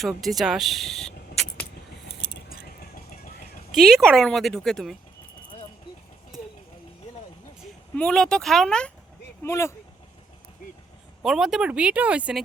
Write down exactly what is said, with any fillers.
সবজি চাষ কি করো ওর মধ্যে ঢুকে তুমি? মূলো তো খাও না? মূলো ওর মধ্যে আবার বিটও হয়েছে না?